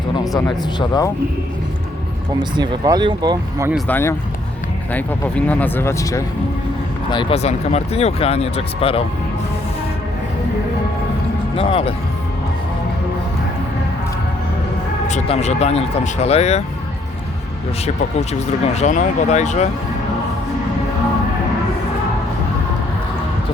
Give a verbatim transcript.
którą Zonek sprzedał. Pomysł nie wypalił, bo moim zdaniem knajpa powinna nazywać się knajpa Zonka Martyniuka, a nie Jack Sparrow. No ale czytam, że Daniel tam szaleje. Już się pokłócił z drugą żoną bodajże.